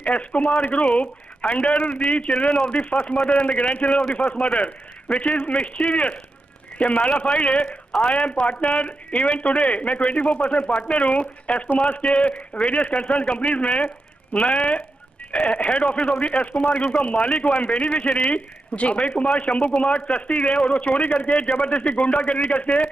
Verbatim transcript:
S Kumar Group under the children of the first mother and the grandchildren of the first mother, which is mischievous. ये mala fide है. I am partner even today. मैं चौबीस percent partner हूँ S Kumar के various concern companies में. मैं head office of the S Kumar group का मालिक हूँ. I am beneficiary. Abhay Kumar, Shambhu Kumar trustees है और वो चोरी करके जबरदस्ती गुंडागर्दी करके